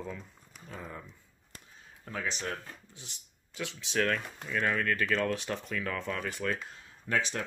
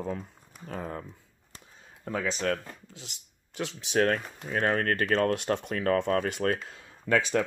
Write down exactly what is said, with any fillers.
of them. Um, and like I said, just just sitting. You know, we need to get all this stuff cleaned off, obviously. Next step